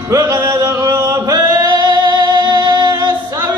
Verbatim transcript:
We're gonna